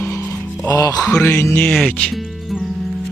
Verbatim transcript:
Охренеть!